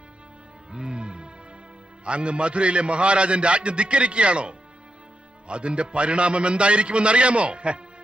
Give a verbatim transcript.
അങ്ങ് മധുരയിലെ മഹാരാജന്റെ ആജ്ഞ ധിക്കരിക്കുകയാണോ? അതിന്റെ പരിണാമം എന്തായിരിക്കുമെന്ന് അറിയാമോ?